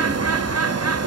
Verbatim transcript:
(no speech)